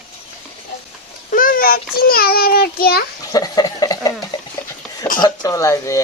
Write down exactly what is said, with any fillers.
मग चीनी आला रोटिया अच्छा लागे